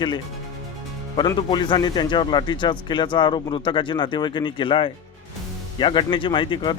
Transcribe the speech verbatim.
केले, परंतु पोलिसांनी त्यांच्यावर लाठीचार्ज केल्याचा आरोप मृतकाची नातेवाईकांनी केला आहे। या घटनेची माहिती कळत